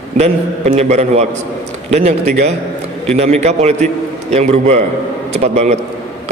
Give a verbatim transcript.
dan penyebaran hoaks. Dan yang ketiga, dinamika politik yang berubah cepat banget.